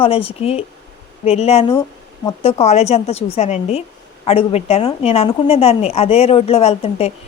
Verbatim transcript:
కాలేజ్కి వెళ్ళాను, మొత్తం కాలేజ్ అంతా చూశానండి, అడుగు పెట్టాను. నేను అనుకునేదాన్ని అదే రోడ్లో వెళ్తుంటే